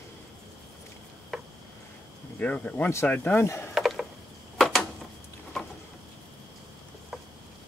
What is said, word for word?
There we go. Got one side done.